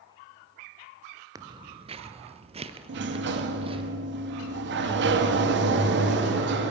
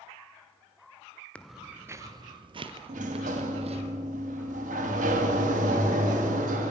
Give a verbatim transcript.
(no speech)